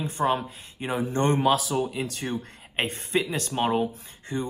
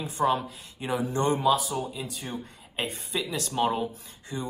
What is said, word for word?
from, you know, no muscle into a fitness model who